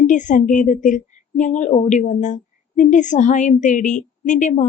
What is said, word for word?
നിന്റെ സങ്കേതത്തിൽ ഞങ്ങൾ ഓടിവന്ന് നിന്റെ സഹായം തേടി നിന്റെ